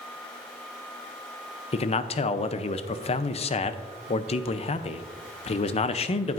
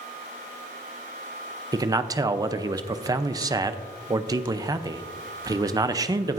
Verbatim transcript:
He could not tell whether he was profoundly sad or deeply happy, but he was not ashamed of